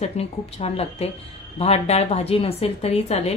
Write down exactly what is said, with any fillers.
चटणी खूप छान लागते। भात डाळ भाजी नसेल तरी चालेल।